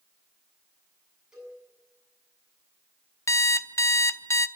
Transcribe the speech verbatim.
(no speech)